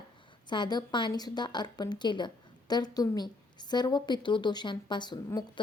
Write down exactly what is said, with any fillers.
साधं पाणीसुद्धा अर्पण केलं तर तुम्ही सर्व पितृदोषांपासून मुक्त